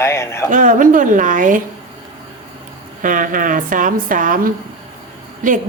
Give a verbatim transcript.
หลายอันแล้วเออมันเบิ่นหลายห้าห้าสามสามเลข